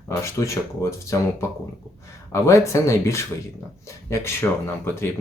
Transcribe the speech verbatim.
штучок от в цьому пакунку. Але це найбільш вигідно. Якщо нам потрібно